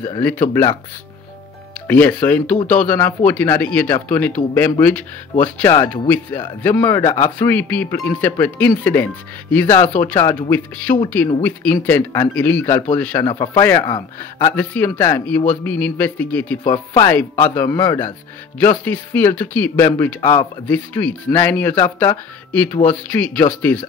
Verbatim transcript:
Little Blacks. Yes, so in two thousand fourteen, at the age of twenty-two, Bembridge was charged with uh, the murder of three people in separate incidents. He is also charged with shooting with intent and illegal possession of a firearm. At the same time, he was being investigated for five other murders. Justice failed to keep Bembridge off the streets. Nine years after, it was street justice